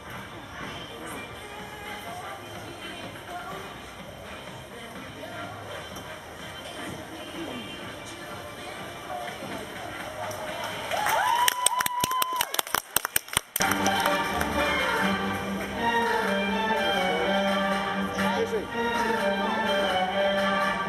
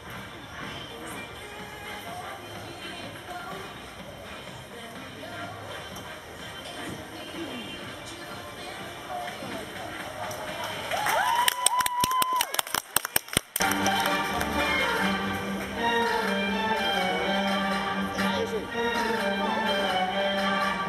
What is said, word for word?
Thank you.